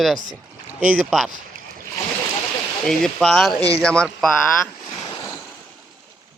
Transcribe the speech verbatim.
আসছে। এই যে পার, এই যে পার, এই যে আমার পা,